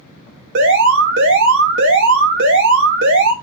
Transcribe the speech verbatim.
(no speech)